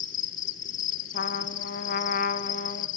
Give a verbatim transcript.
(no speech)